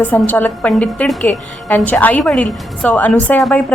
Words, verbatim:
संचालक पंडित तिडके यांचे आई वडील सौ अनुसयाबाई